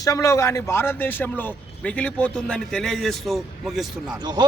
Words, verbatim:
దేశంలో కానీ భారతదేశంలో మిగిలిపోతుందని తెలియజేస్తూ ముగిస్తున్నాను.